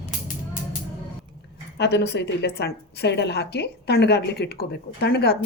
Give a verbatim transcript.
ಅದನ್ನು ಸಹಿತ ಇಲ್ಲೇ ಸಣ್ಣ ಸೈಡಲ್ಲಿ ಹಾಕಿ ತಣ್ಣಗಾಗ್ಲಿಕ್ಕೆ ಇಟ್ಕೋಬೇಕು. ತಣ್ಣಗಾದ